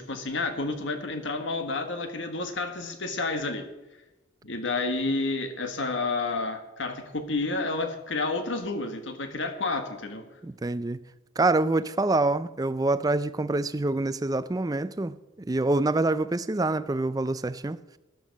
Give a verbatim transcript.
tipo assim, ah, quando tu vai entrar numa rodada, ela cria duas cartas especiais ali. E daí, essa carta que copia, ela vai criar outras duas. Então, tu vai criar quatro, entendeu? Entendi. Cara, eu vou te falar, ó. Eu vou atrás de comprar esse jogo nesse exato momento. E, ou, na verdade, eu vou pesquisar, né? Pra ver o valor certinho.